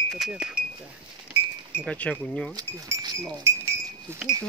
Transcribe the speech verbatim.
Ngacha kunyoa. No.